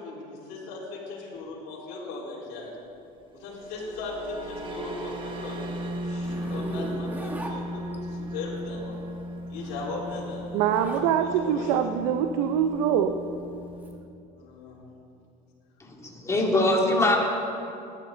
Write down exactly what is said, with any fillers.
سه ساعت فکر کردم شورون مافیا کامل کرد. گفتم سه ساعت فکر کردم شورون مافیا کامل کرد. یه جواب نداد. محمود هرچی تو شب دیده بود تو روز رو این بازی من